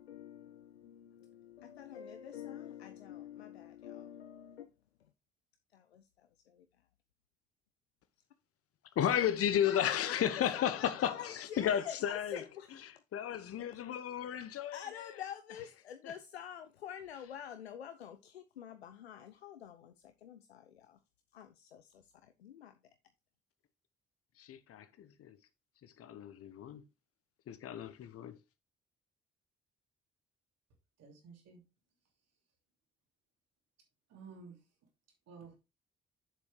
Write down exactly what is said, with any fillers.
I thought I knew this song. I don't. My bad, y'all. That was that was really bad. Why would you do that? For God's sake. That was beautiful. We were enjoying. I don't know this the song. Poor Noel. Noel gonna kick my behind. Hold on one second. I'm sorry, y'all. I'm so so sorry. My bad. She practices. She's got a lovely one. She's got a lovely voice. Doesn't she? Um. Well,